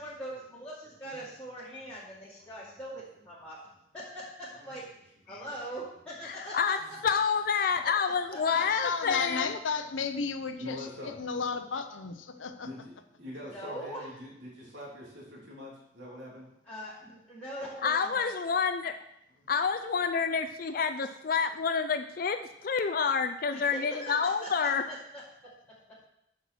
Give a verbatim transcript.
One goes, Melissa's got a sore hand, and they still, I still didn't come up. I'm like, hello. I saw that. I was laughing. I, that, and I thought maybe you were just Melissa, hitting a lot of buttons. did you, you got a no. sore hand? Did you, did you slap your sister too much? Is that what happened? Uh, no. I was wondering. I was wondering if she had to slap one of the kids too hard because they're getting older.